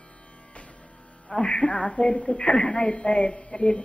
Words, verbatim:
ஆசை இருக்கு, கல்யாணம் இப்ப தெரியல.